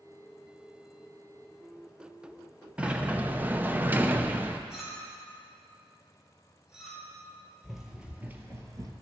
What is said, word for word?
(no speech)